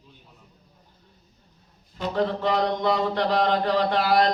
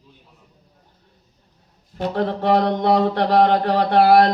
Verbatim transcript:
فقد قال الله تبارك وتعالى